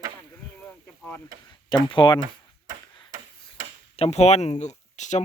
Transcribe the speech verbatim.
จะมีเมืองจำพรจำพรจำพร